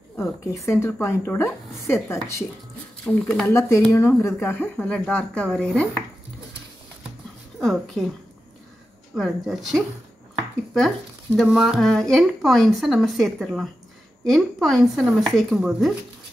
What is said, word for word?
Okay, centre பாயிண்ட்டோட சேர்த்தாச்சு. உங்களுக்கு நல்லா தெரியணுங்கிறதுக்காக நல்லா டார்க்காக வரைகிறேன். ஓகே, வரைஞ்சாச்சு. இப்போ இந்த மா எண்ட் பாயிண்ட்ஸை நம்ம சேர்த்துடலாம். எண்ட் பாயிண்ட்ஸை நம்ம சேர்க்கும்போது